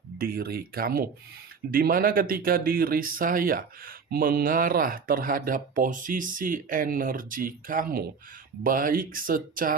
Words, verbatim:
diri kamu. Dimana ketika diri saya mengarah terhadap posisi energi kamu, baik secara